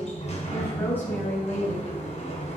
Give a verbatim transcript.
Rosemary waited.